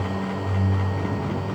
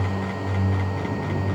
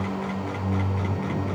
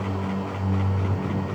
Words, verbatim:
(no speech)